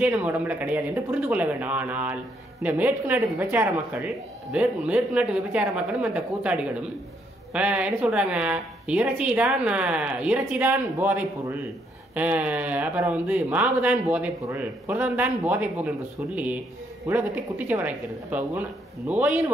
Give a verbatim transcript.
நம்ம உடம்புல கிடையாது என்று புரிந்து கொள்ள வேண்டும். ஆனால் இந்த மேற்கு நாட்டு விபச்சார மக்கள் மேற்கு நாட்டு விபச்சார மக்களும் அந்த கூத்தாடிகளும் என்ன சொல்கிறாங்க, இறைச்சி தான் இறைச்சி தான் போதைப் பொருள், அப்புறம் வந்து மாவு தான் போதைப் பொருள், புரதம் தான் போதைப் பொருள் என்று சொல்லி உலகத்தை குட்டிச்சவராக்கிறது. அப்போ நோயின்